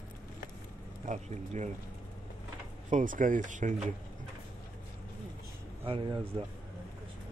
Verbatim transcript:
Ja pierdzielę. Polska jest wszędzie. Ale jazda.